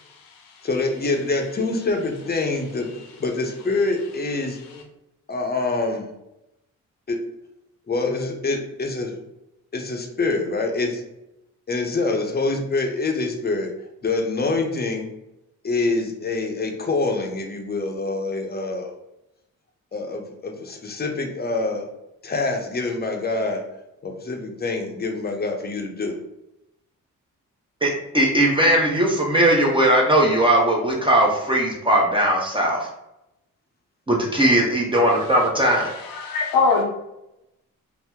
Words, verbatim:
So that, yeah, they're two separate things, the, but the spirit is, um, it, well, it's, it, it's a, it's a spirit, right? It's in itself. The Holy Spirit is a spirit. The anointing is a, a calling, if you will, or a, uh, a, a specific uh, task given by God, or specific thing given by God for you to do. Evangelist, you're familiar with, I know you are, what we call Freeze Park down south, with the kids eat during the summertime. Oh.